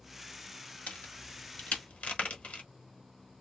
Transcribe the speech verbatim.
(no speech)